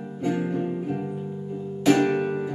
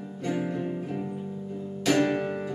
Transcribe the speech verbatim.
(no speech)